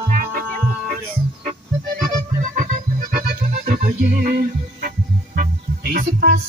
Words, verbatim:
Te voyé, e hice paso.